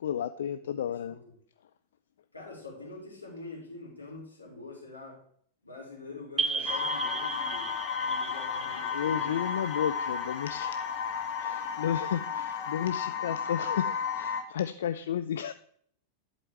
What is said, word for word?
Pô, lá tô indo toda hora, né? Cara, só tem notícia ruim aqui, não tem uma notícia boa. Sei lá, brasileiro ganha dez milhões de, de Liga Eu vi Premier. uma boa aqui, ó. Domesti... do- Domesticação faz cachorros e